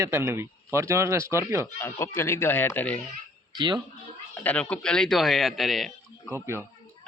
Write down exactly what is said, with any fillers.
તમને બી ફોર્ચ્યુનર કે સ્કોર્પિયો કોપિયો લીધો હે અત્યારે કયો અત્યારે કોપિયો લીધો હે અત્યારે કોપિયો